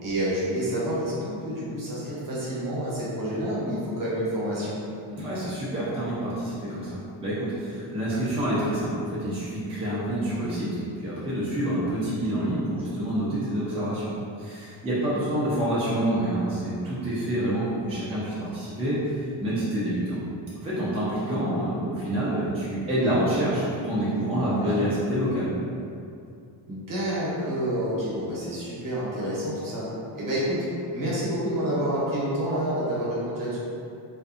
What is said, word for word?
Et heu, je voulais savoir, est-ce qu'on peut du coup s'inscrire facilement à ces projets-là ou il faut quand même une formation? Ouais, c'est super pertinent de participer comme ça. Bah écoute, l'inscription elle est très simple en fait. Il suffit de créer un compte sur le site, puis après de suivre un petit guide en ligne pour justement noter tes observations. Il n'y a pas besoin de formation longue, hein, c'est, tout est fait vraiment pour que chacun puisse participer, même si tu es débutant. En fait, en t'impliquant, euh, au final, bah, tu aides la recherche tout en découvrant la biodiversité locale. D'accord, OK, bon, bah, c'est super intéressant tout ça. Et ben écoute, merci beaucoup de m'en avoir appris autant là, d'avoir répondu à